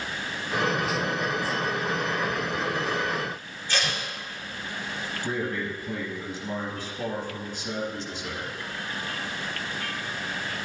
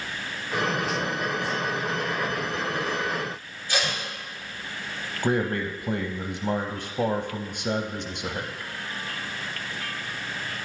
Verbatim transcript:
Graham made it plain that his mind was far from the sad business ahead.